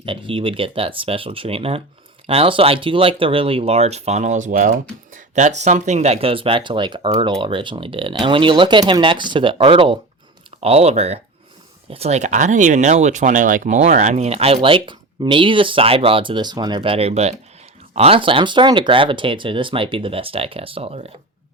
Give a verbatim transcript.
that mm-hmm. he would get that special treatment. And I also, I do like the really large funnel as well. That's something that goes back to like Ertl originally did. And when you look at him next to the Ertl Oliver, it's like, I don't even know which one I like more. I mean, I like, maybe the side rods of this one are better, but honestly, I'm starting to gravitate to this might be the best diecast Oliver.